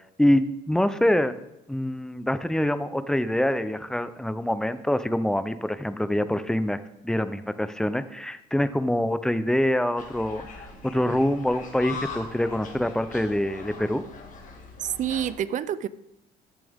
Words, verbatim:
Y no sé, mm, ¿has tenido, digamos, otra idea de viajar en algún momento? Así como a mí, por ejemplo, que ya por fin me dieron mis vacaciones. ¿Tienes como otra idea, otro, otro rumbo, algún país que te gustaría conocer aparte de, de Perú? Sí, te cuento que